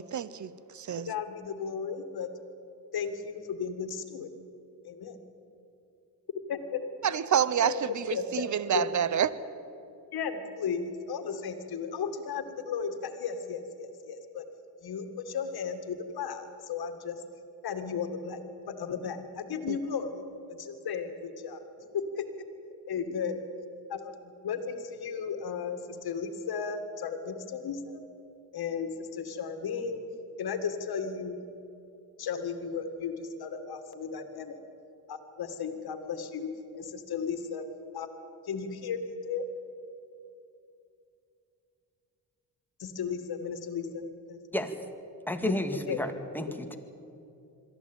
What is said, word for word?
Thank you, sis. To God be the glory, but thank you for being a good steward. Amen. Somebody told me I should be receiving that better. Yes, please. All the saints do it. Oh, to God be the glory. To God. Yes, yes, yes, yes. But you put your hand through the plow, so I'm just patting you on the back. On the back. I give you glory, but you're saying good job. Amen. Uh, blessings to you, uh, Sister Lisa. Sorry, Minister Lisa, and Sister Charlene. Can I just tell you, Charlene, you were you're just another awesome dynamic. Uh, blessing. God bless you. And Sister Lisa, uh, can you hear me, dear? Sister Lisa, Minister Lisa. Yes, I can hear you, sweetheart. Thank you.